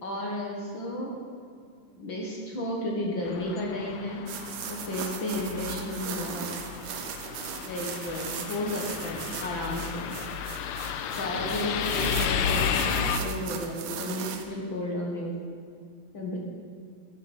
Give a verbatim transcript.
और so best हो क्योंकि गर्मी का टाइम है तो फेस पे इरिटेशन बहुत लाइक हो सकता है आराम से ज़्यादा दिन फेस कोल्ड अवे टेम्परेचर